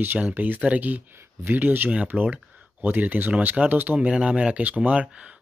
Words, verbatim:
इस चैनल पे इस तरह की वीडियोस जो हैं अपलोड होती रहती हैं। सो नमस्कार दोस्तों, मेरा नाम है राकेश कुमार